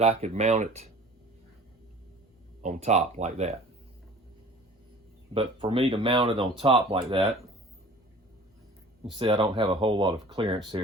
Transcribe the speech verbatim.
I could mount it on top like that. But for me to mount it on top like that, you see I don't have a whole lot of clearance here.